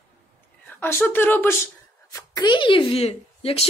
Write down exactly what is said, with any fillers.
А що ти робиш в Києві, якщо